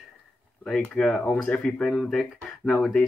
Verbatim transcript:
like uh, almost every panel deck nowadays